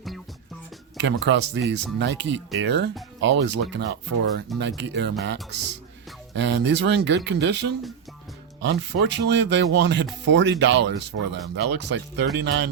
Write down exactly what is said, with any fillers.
Came across these Nike Air. Always looking out for Nike Air Max. And these were in good condition. Unfortunately, they wanted forty dollars for them. That looks like thirty-nine dollars.